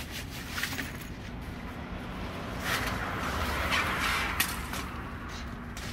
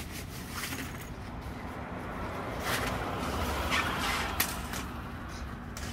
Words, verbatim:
(no speech)